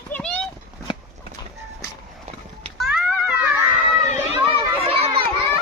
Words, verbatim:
Sini.